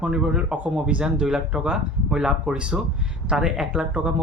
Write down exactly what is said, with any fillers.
আত্মনিৰ্ভৰশীল অসম অভিযান দুই লাখ টকা মই লাভ কৰিছোঁ। তাৰে এক লাখ টকা